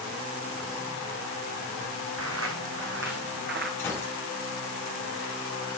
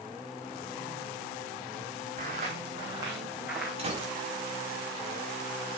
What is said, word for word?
(no speech)